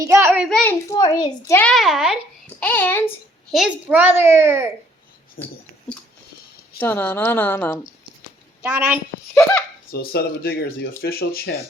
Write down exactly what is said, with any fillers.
He got revenge for his dad and his brother. Dun dun dun dun dun. Dun dun. So Son of a Digger is the official champ.